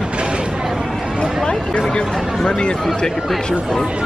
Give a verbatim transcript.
You're gonna give money if you take a picture, folks.